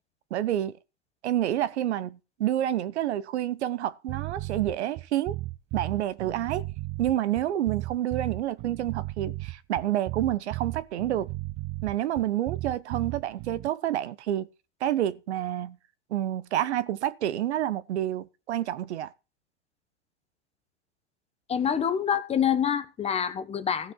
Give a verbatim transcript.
Bởi vì em nghĩ là khi mà đưa ra những cái lời khuyên chân thật nó sẽ dễ khiến bạn bè tự ái. Nhưng mà nếu mà mình không đưa ra những lời khuyên chân thật thì bạn bè của mình sẽ không phát triển được. Mà nếu mà mình muốn chơi thân với bạn, chơi tốt với bạn thì cái việc mà um, cả hai cùng phát triển nó là một điều quan trọng chị ạ. Em nói đúng đó, cho nên á, là một người bạn